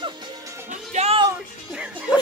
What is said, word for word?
Don't!